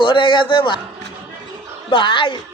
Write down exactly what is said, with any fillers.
পড়ে গেছে ভাই।